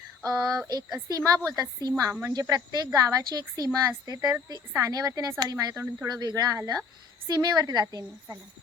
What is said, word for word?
एक सीमा बोलतात, सीमा म्हणजे प्रत्येक गावाची एक सीमा असते, तर ती सानेवरती नाही, सॉरी माझ्या तोंडून थोडं वेगळं आलं, सीमेवरती जाते मी. चला.